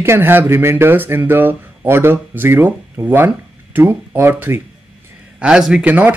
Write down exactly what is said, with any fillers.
we can have remainders in the order zero, one, two or three. As we cannot